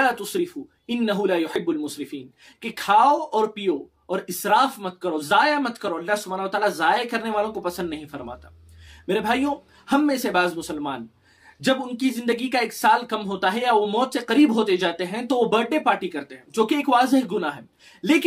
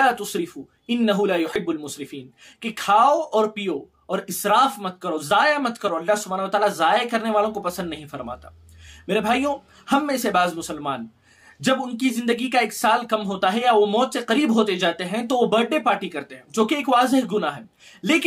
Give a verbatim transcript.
तुसरिफू इन्नहु ला युहिब्बुल मुसरिफीन, कि खाओ और पियो और इसराफ मत करो, जाया मत करो। अल्लाह सुब्हानहू व तआला जाया करने वालों को पसंद नहीं फरमाता। मेरे भाइयों, हम में से बाज मुसलमान जब उनकी जिंदगी का एक साल कम होता है या वो मौत से करीब होते जाते हैं तो वो बर्थडे पार्टी करते हैं, जो कि एक वाज़ेह गुनाह है। लेकिन